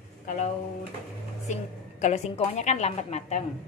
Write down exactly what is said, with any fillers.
Kalau sing kalau singkongnya kan lambat matang.